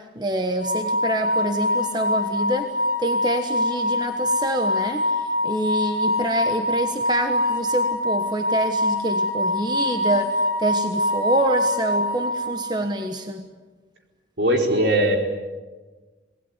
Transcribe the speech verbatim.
É, eu sei que para, por exemplo, salva-vida tem testes de, de natação, né? E, e para e para esse cargo que você ocupou, foi teste de quê? De corrida, teste de força, ou como que funciona isso? Foi sim, é,